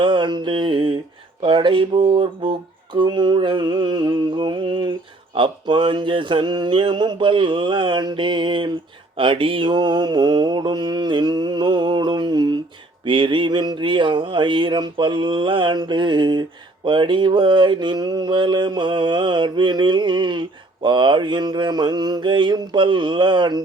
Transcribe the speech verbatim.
ஆண்டு படைபோர் புக்கு முழங்கும் அப்பாஞ்ச சன்னியமும் பல்லாண்டே அடியோ மூடும் நின்னோடும் பிரிவின்றி ஆயிரம் பல்லாண்டு வடிவாய் நின்வல மார்பினில் வாழ்கின்ற மங்கையும் பல்லாண்டு.